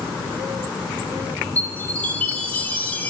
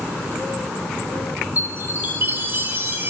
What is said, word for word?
(no speech)